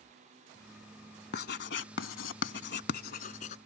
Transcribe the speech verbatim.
(no speech)